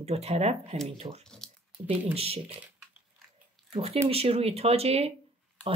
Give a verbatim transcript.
دو طرف همینطور به این شکل دوخته میشه روی تاج